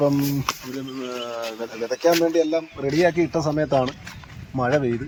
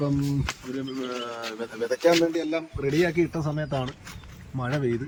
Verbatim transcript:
അപ്പം ഇതിന് കത്തിക്കാൻ വേണ്ടി എല്ലാം റെഡിയാക്കി ഇട്ട സമയത്താണ് മഴ പെയ്ത്